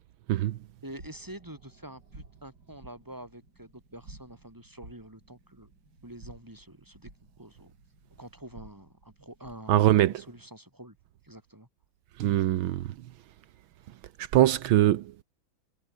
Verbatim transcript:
Mmh. et essayer de de faire un put un camp là-bas avec, heu, d'autres personnes afin de survivre le temps que que les zombies se se décomposent ou ou qu'on trouve un un pro Un un une remède. solution à ce problème. Exactement. Mmh. Je pense que